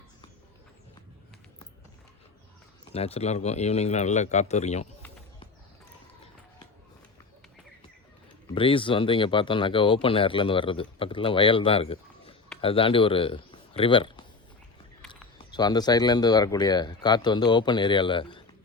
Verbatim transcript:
நேச்சுரலாக இருக்கும். ஈவினிங்கில் நல்லா காற்று வரைக்கும். ப்ரீஸ் வந்து இங்கே பார்த்தோம்னாக்கா ஓப்பன் ஏர்லேருந்து வர்றது. பக்கத்தில் வயல் தான் இருக்குது. அது தாண்டி ஒரு ரிவர். ஸோ அந்த சைட்லேருந்து வரக்கூடிய காற்று வந்து ஓப்பன் ஏரியாவில்